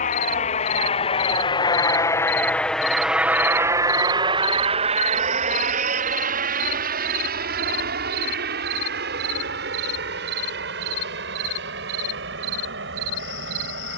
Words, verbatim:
(no speech)